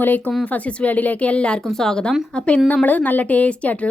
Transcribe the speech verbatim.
അസ്സലാമു അലൈക്കും ഫസീസ് വേൾഡിലേക്ക് എല്ലാവർക്കും സ്വാഗതം. അപ്പോൾ ഇന്ന് നമ്മൾ നല്ല ടേസ്റ്റി ആയിട്ടുള്ള